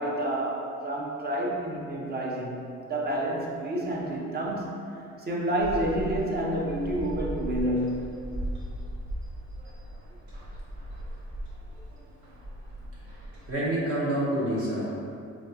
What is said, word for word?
but the young thrive in memorizing. The balance, grace, and rhythms symbolize resilience and the beauty woven together. When we come down to Odisha,